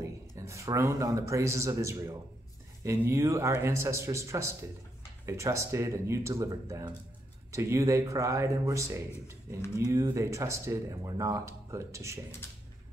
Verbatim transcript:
enthroned on the praises of Israel. In you our ancestors trusted. They trusted and you delivered them. To you they cried and were saved. In you they trusted and were not put to shame.